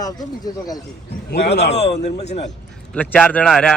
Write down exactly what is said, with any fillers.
એટલે ચાર જણા હાર્યા.